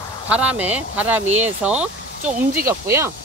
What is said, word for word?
바람에 바람 위에서 좀 움직였고요.